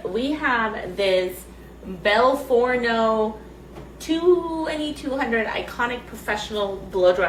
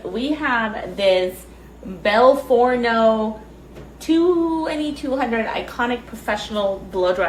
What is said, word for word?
We have this Belforno two twenty-two hundred Iconic Professional Blow Dry.